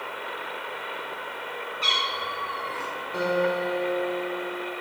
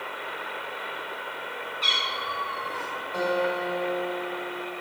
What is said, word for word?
(no speech)